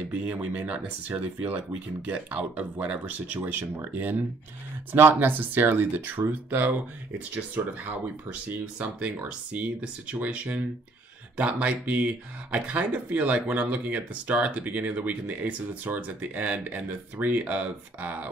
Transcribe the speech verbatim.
be, and we may not necessarily feel like we can get out of whatever situation we're in. It's not necessarily the truth, though. It's just sort of how we perceive something or see the situation. That might be, I kind of feel like when I'm looking at the star at the beginning of the week and the Ace of the Swords at the end and the Three of uh,